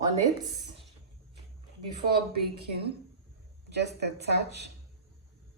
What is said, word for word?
on it before baking, just a touch.